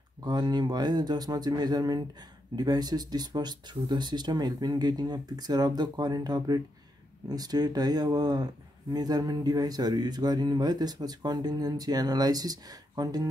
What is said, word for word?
गर्ने भयो, जसमा चाहिँ measurement devices disperse through the system help in getting a picture of the current operating state है। अब मेजरमेन्ट डिभाइसहरू युज गरिनु भयो। त्यसपछि कन्टिन्जेन्सी एनालाइसिस, कन्टिन्जेन्सी